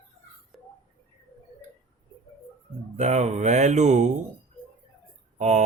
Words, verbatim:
The value of